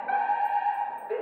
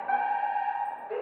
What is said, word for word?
(no speech)